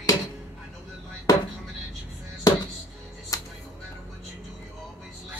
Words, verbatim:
I know the light coming at you fast paced. It's like no matter what you do, you always late.